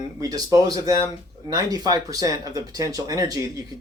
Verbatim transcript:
We dispose of them. ninety-five percent of the potential energy that you could